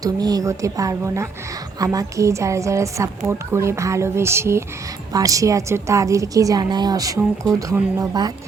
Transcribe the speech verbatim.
তুমি এগোতে পারবো না। আমাকে যারা যারা সাপোর্ট করে ভালোবেসে পাশে আছো তাদেরকে জানাই অসংখ্য ধন্যবাদ।